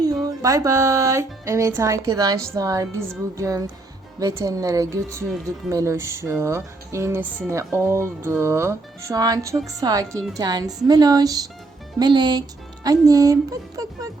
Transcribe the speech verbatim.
Bay bay. Evet arkadaşlar, biz bugün veterinere götürdük Meloş'u. İğnesini oldu. Şu an çok sakin kendisi. Meloş, Melek, annem, bak bak bak